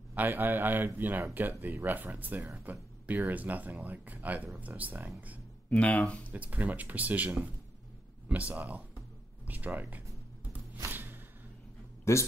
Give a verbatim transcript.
I, I, I, you know, get the reference there, but beer is nothing like either of those things. No. It's pretty much precision missile strike. This